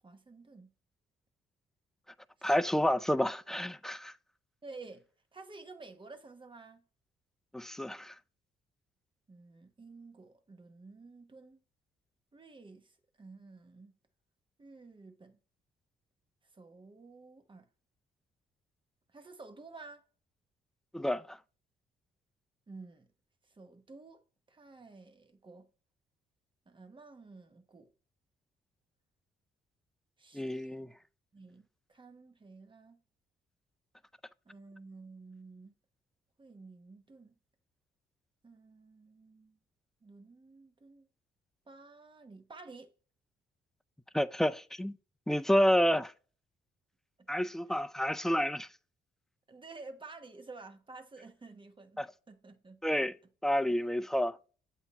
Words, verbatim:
华盛顿。排除法是吧？对，它是一个美国的城市吗？不是。嗯，英国伦敦，瑞士，嗯，日本首尔，它是首都吗？是的。嗯，首都泰国，呃，曼谷，悉你尼，堪培拉，嗯，惠灵顿，嗯，伦敦，巴黎，巴黎。你这排除法排出来了。对，巴黎是吧？巴士离婚。对，巴黎没错。